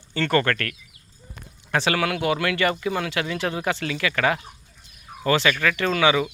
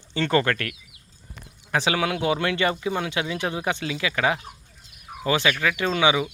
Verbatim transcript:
ఇంకొకటి అసలు మనం గవర్నమెంట్ జాబ్కి మనం చదివిన చదువుకి అసలు లింక్ ఎక్కడ? ఓ సెక్రటరీ ఉన్నారు,